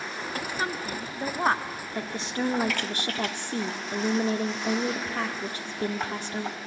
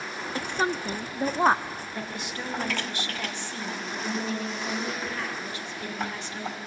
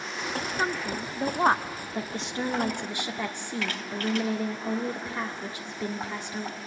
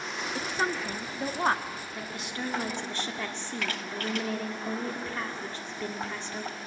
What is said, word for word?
It's something, but what? Like the stern lights of a ship at sea, illuminating only the path which has been passed over.